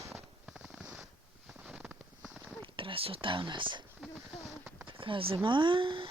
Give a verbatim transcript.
Красота у нас. Така зима,